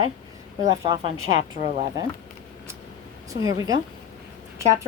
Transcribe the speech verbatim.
We left off on chapter eleven. So here we go. Chapter